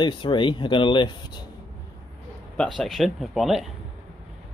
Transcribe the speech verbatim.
Those three are going to lift that section of bonnet,